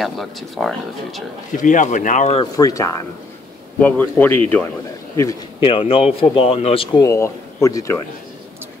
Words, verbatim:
Can't look too far into the future. If you have an hour of free time, what what are you doing with it? If, you know, no football, no school, what are you doing?